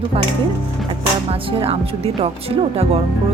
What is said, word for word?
কালকে একটা মাছের আমচুর দিয়ে টক ছিল, ওটা গরম করে